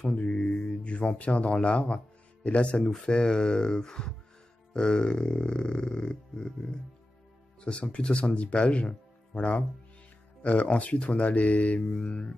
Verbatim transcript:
du, du vampire dans l'art. Et là, ça nous fait euh, euh, euh, plus de soixante-dix pages. Voilà. Euh, ensuite, on a les,